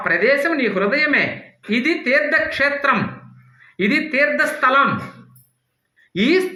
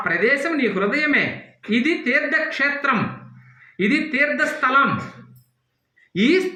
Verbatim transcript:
ప్రదేశం నీ హృదయమే. ఇది తీర్థక్షేత్రం, ఇది తీర్థస్థలం. ఈ